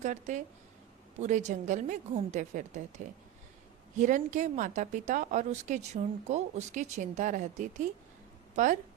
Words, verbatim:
करते, पूरे जंगल में घूमते फिरते थे। हिरन के माता पिता और उसके झुंड को उसकी चिंता रहती थी, पर